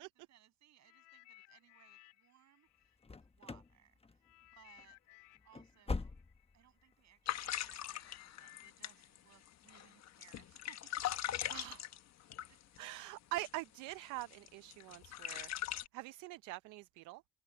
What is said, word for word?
to Tennessee. I just think that it's anywhere that's warm with water. But also, I don't think they actually they just look really terrible. I, I did have an issue once where, have you seen a Japanese beetle?